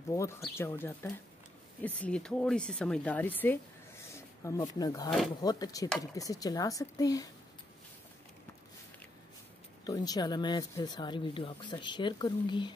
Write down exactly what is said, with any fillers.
बहुत खर्चा हो जाता है, इसलिए थोड़ी सी समझदारी से हम अपना घर बहुत अच्छे तरीके से चला सकते हैं। तो इंशाल्लाह मैं इस पर सारी वीडियो आपके साथ शेयर करूँगी।